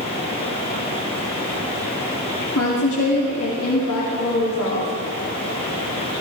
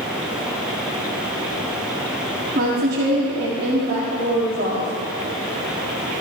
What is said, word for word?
Concentrate and impact will result.